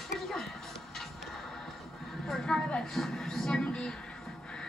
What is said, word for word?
Pretty good. We're kind of like seventy.